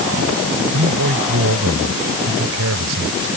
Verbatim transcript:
He had always grew older enough to take care of himself.